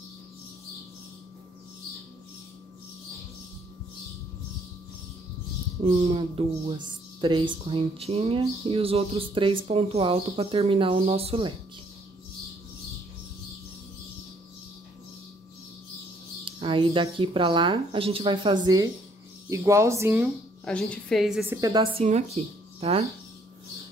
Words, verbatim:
Uma, duas, três correntinhas e os outros três pontos altos para terminar o nosso leque. Aí, daqui pra lá, a gente vai fazer igualzinho a gente fez esse pedacinho aqui, tá?